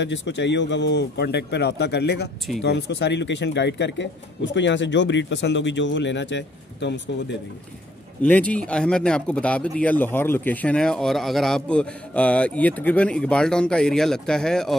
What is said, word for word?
जिसको चाहिए होगा वो कांटेक्ट पर रब्ता कर लेगा, तो हम उसको सारी लोकेशन गाइड करके उसको यहाँ से जो ब्रीड पसंद होगी, जो वो लेना चाहे, तो हम उसको वो दे देंगे। ले जी, अहमद ने आपको बता भी दिया लाहौर लोकेशन है, और अगर आप आ, ये तकरीबन इकबाल टाउन का एरिया लगता है। और